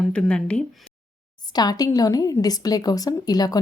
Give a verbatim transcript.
ఉంటుందండి. స్టార్టింగ్లోనే డిస్ప్లే కోసం ఇలా